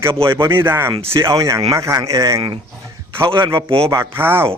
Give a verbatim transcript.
กระบวยบ่มีดามสิเอาหยังมาข้างแองเขาเอิ้นว่าโปบักพร้าว